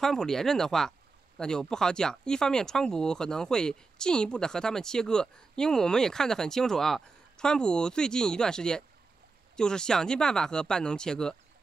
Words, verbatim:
川普连任的话，那就不好讲。一方面，川普可能会进一步的和他们切割，因为我们也看得很清楚啊，川普最近一段时间就是想尽办法和拜登切割。